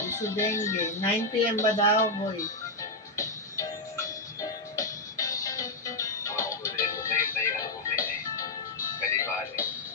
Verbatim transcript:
Si Dengue. nine p m ba daw, boy? Oo, may may ano may kalibali.